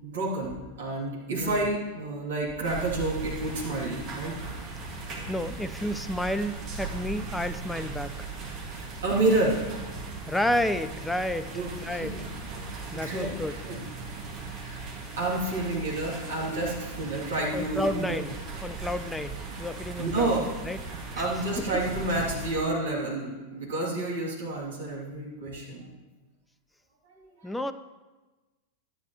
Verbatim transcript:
broken. And if I uh, like crack a joke, it would smile, right? No, if you smile at me, I'll smile back. A mirror. Right, right, right. That was good. I'm feeling it. uh, I'm just you know, trying On cloud to. nine. On cloud nine. You are feeling on cloud nine, No, right? I'm just trying to match your level because you used to answer every question. No,